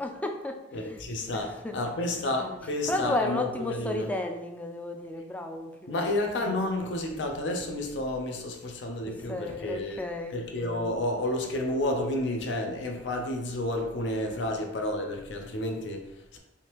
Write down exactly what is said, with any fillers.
Eh, ci sta. Ah, questa, Però tu questa è hai un molto ottimo carina. storytelling, devo dire, bravo. Ma in realtà non così tanto, adesso mi sto, mi sto sforzando di Sì, più ok. perché, perché ho, ho- ho lo schermo vuoto, quindi cioè, enfatizzo alcune frasi e parole perché altrimenti